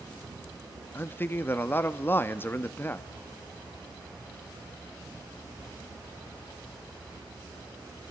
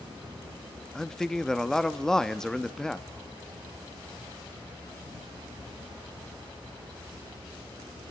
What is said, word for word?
I'm thinking that a lot of lions are in the path.